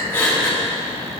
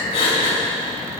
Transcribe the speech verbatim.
(no speech)